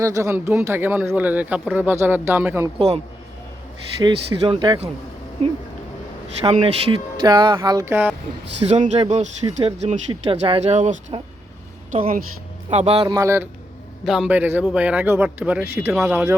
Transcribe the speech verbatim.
যখন দুম থাকে মানুষ বলে যে কাপড়ের বাজারের দাম এখন কম, সেই সিজনটা এখন। সামনে শীতটা হালকা সিজন যাইব, শীতের যেমন শীতটা যায় যায় অবস্থা, তখন আবার মালের দাম বেড়ে যাবো বা এর আগেও বাড়তে পারে শীতের মাঝামাঝি।